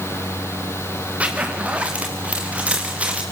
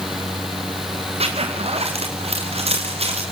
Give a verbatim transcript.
(no speech)